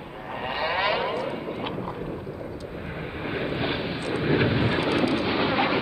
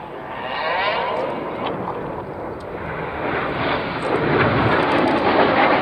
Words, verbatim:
(no speech)